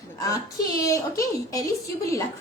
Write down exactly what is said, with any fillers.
Uh, cake, okay? At least you belilah